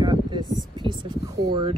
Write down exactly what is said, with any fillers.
got this piece of cord